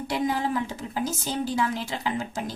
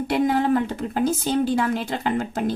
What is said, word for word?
ten ஆல multiple பண்ணி same டினாமினேட்டரை convert பண்ணி